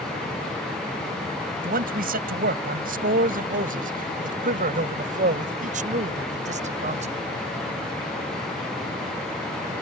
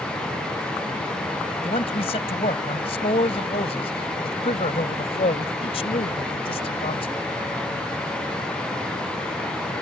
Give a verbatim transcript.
You want to be set to work on scores of horses to quiver over the floor with each move of the distant marksman.